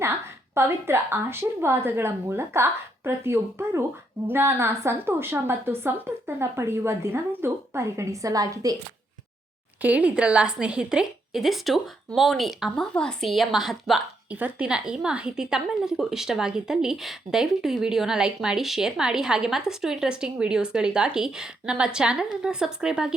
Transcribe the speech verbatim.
ಪವಿತ್ರ ಆಶೀರ್ವಾದಗಳ ಮೂಲಕ ಪ್ರತಿಯೊಬ್ಬರೂ ಜ್ಞಾನ, ಸಂತೋಷ ಮತ್ತು ಸಂಪತ್ತನ್ನು ಪಡೆಯುವ ದಿನವೆಂದು ಪರಿಗಣಿಸಲಾಗಿದೆ. ಕೇಳಿದ್ರಲ್ಲ ಸ್ನೇಹಿತರೆ, ಇದಿಷ್ಟು ಮೌನಿ ಅಮಾವಾಸ್ಯೆಯ ಮಹತ್ವ. ಇವತ್ತಿನ ಈ ಮಾಹಿತಿ ತಮ್ಮೆಲ್ಲರಿಗೂ ಇಷ್ಟವಾಗಿದ್ದಲ್ಲಿ ದಯವಿಟ್ಟು ಈ ವಿಡಿಯೋನ ಲೈಕ್ ಮಾಡಿ, ಶೇರ್ ಮಾಡಿ. ಹಾಗೆ ಮತ್ತಷ್ಟು ಇಂಟ್ರೆಸ್ಟಿಂಗ್ ವಿಡಿಯೋಸ್ಗಳಿಗಾಗಿ ನಮ್ಮ ಚಾನಲನ್ನು ಸಬ್ಸ್ಕ್ರೈಬ್ ಆಗಿ.